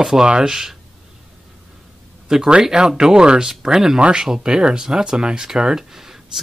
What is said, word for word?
Camouflage. The Great Outdoors, Brandon Marshall Bears. That's a nice card.